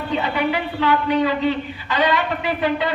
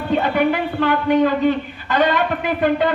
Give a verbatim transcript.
की attendance mark नहीं होगी। अगर आप अपने सेंटर